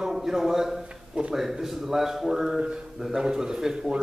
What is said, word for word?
So, you know what? We'll play. This is the last quarter, that which was the fifth quarter.